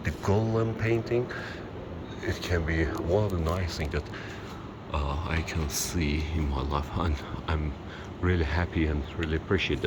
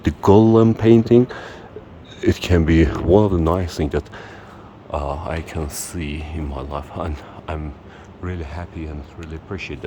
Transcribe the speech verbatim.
The golem painting, it can be one of the nice things that uh, I can see in my life, and I'm really happy and really appreciate that.